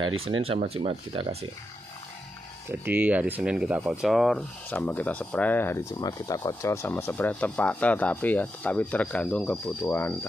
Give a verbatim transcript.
Hari Senin sama Jumat kita kasih. Jadi hari Senin kita kocor sama kita spray, hari Jumat kita kocor sama spray tepat, tetapi ya, tetapi tergantung kebutuhan.